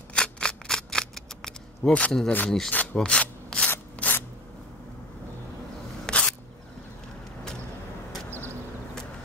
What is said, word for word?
Uopšte ne drži ništa. O.